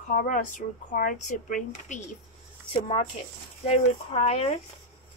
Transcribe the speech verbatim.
Corals required to bring beef to market. They require